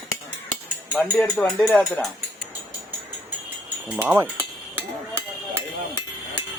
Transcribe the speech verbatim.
വണ്ടി എടുത്ത് വണ്ടിയിലാത്തിനാ മാമൻ